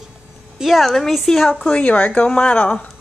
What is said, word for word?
Yeah, let me see how cool you are. Go model.